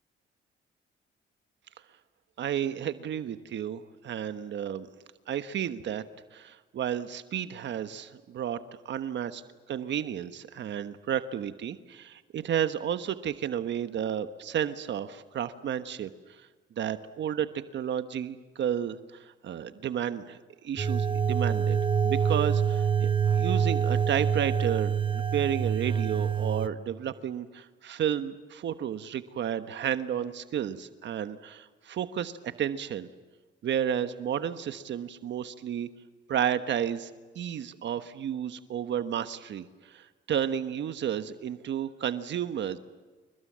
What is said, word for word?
I agree with you, and um I feel that while speed has brought unmatched convenience and productivity, it has also taken away the sense of craftsmanship that older technological uh, demand issues demanded. Because uh, using a typewriter, repairing a radio, or developing film photos required hand-on skills and focused attention, whereas modern systems mostly prioritize ease of use over mastery, turning users into consumers